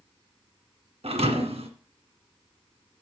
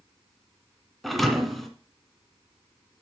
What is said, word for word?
(no speech)